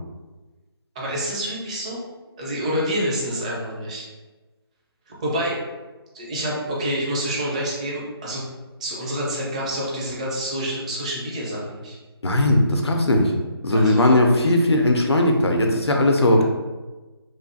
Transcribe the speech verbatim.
Aber ist das wirklich so? Also, oder wir wissen es einfach nicht. Wobei, ich habe okay, ich muss dir schon recht geben, also, zu unserer Zeit gab's ja auch diese ganze Social Social-Media-Sache nicht. Nein, das gab's nicht. Also, wir waren Also ja viel, viel entschleunigter. Jetzt ist ja alles so